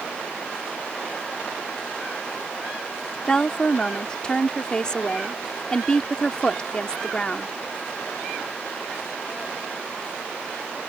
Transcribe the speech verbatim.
Belle for a moment turned her face away and beat with her foot against the ground.